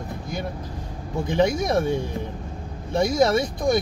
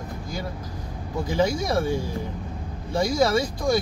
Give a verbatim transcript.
Porque la idea de, la idea de esto es